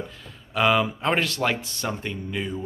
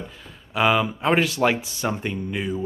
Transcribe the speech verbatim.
Um, I would have just liked something new.